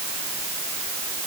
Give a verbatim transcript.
(no speech)